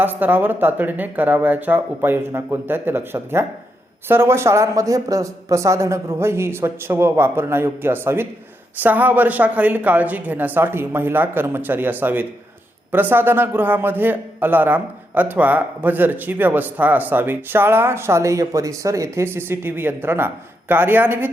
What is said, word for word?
स्तरावर तातडीने करावयाच्या उपाययोजना कोणत्या ते लक्षात घ्या. सर्व शाळांमध्ये प्र प्रसाधनगृह ही स्वच्छ व वापरण्यायोग्य असावीत. सहा वर्षाखालील काळजी घेण्यासाठी महिला कर्मचारी असावेत. प्रसाधनगृहामध्ये अलाराम अथवा बझरची व्यवस्था असावी. शाळा शालेय परिसर येथे सीसीटीव्ही यंत्रणा कार्यान्वित